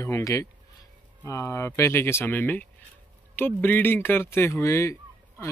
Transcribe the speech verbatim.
होंगे पहले के समय में, तो ब्रीडिंग करते हुए